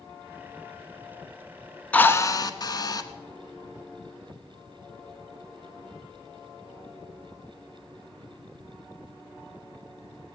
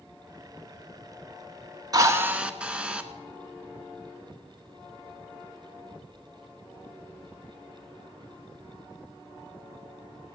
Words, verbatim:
(no speech)